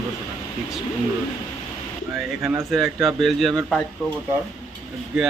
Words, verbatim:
পনেরোশো টাকা ফিক্স পনেরোশো। এখানে আছে একটা বেলজিয়ামের পাইপ কবুতর,